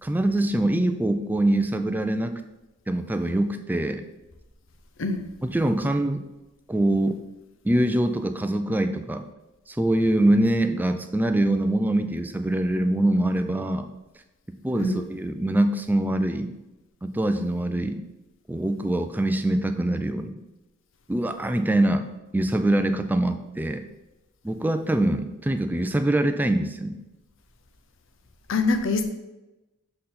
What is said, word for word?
必ずしもいい方向に揺さぶられなくても多分よくて、うん、もちろんかんこう友情とか家族愛とかそういう胸が熱くなるようなものを見て揺さぶられるものもあれば、一方でそういう胸くその悪い後味の悪いこう奥歯を噛みしめたくなるようにうわーみたいな揺さぶられ方もあって、僕は多分とにかく揺さぶられたいんですよね。あ、なんかゆ